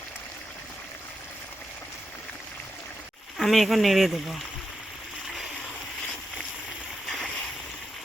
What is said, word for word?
আমি এখন নেড়ে দেব।